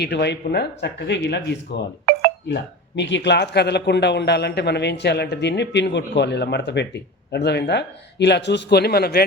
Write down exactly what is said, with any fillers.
ఇటువైపున చక్కగా ఇలా గీసుకోవాలి. ఇలా మీకు ఈ క్లాత్ కదలకుండా ఉండాలంటే మనం ఏం చేయాలంటే దీన్ని పిన్ కొట్టుకోవాలి ఇలా మడత పెట్టి, అర్థమైందా? ఇలా చూసుకొని మనం